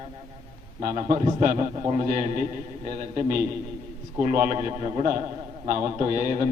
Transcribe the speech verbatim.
నా నంబర్ ఇస్తాను, ఫోన్లు చేయండి. లేదంటే మీ స్కూల్ వాళ్ళకి చెప్పినా కూడా నా వంతు ఏదైనా